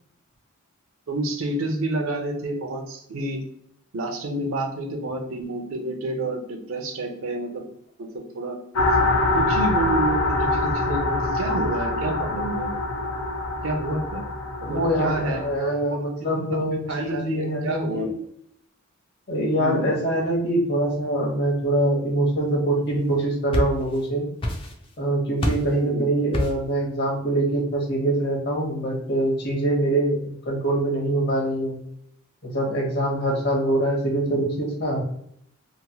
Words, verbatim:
तुम स्टेटस भी लगा रहे थे बहुत ही, लास्ट टाइम भी बात हुई थी, बहुत डिमोटिवेटेड और डिप्रेस टाइप का है, मतलब मतलब थोड़ा दुखी हो, दुखी दुखी लग रहे थे। क्या हुआ है, क्या प्रॉब्लम है, क्या हुआ क्या, मतलब वो क्या यार है, अ, मतलब तबीयत खाई जा रही है, सीचुएशन क्या ऐसा है हुआ। कि यार ऐसा है ना कि थोड़ा सा मैं थोड़ा इमोशनल सपोर्ट की भी कोशिश कर रहा हूँ लोगों से। अ, क्योंकि कहीं ना कहीं अ, मैं एग्जाम को लेके इतना सीरियस रहता हूँ, बट चीज़ें मेरे कंट्रोल में नहीं हो पा रही हैं। मतलब एग्जाम हर साल हो रहा है सिविल सर्विसेज का,